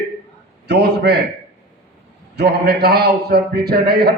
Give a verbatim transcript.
जोश में जो हमने कहा उससे हम पीछे नहीं हट